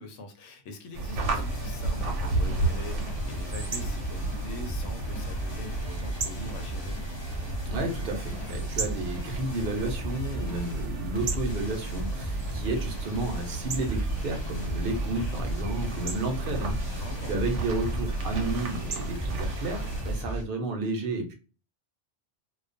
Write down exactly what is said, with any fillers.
Le sens. Est-ce qu'il existe des outils simples pour repérer et évaluer ces qualités sans que ça devienne une ressource trop lourd à gérer? Ouais, tout à fait. Bah, tu as des grilles d'évaluation, ou même euh, l'auto-évaluation, qui aide justement à cibler des critères comme l'écoute par exemple, ou même l'entraide, hein. Puis avec des retours anonymes et des critères clairs, bah, ça reste vraiment léger et puis